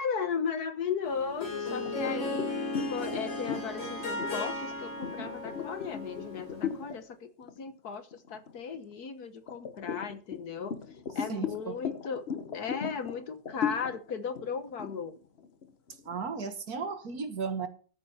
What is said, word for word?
Era maravilhoso, só que aí pô, é, tem agora esses impostos que eu comprava da Coreia, vende direto da Coreia, só que com os impostos tá terrível de comprar, entendeu? É Sim, muito, é muito caro, porque dobrou o valor. Ah, e assim é horrível, né?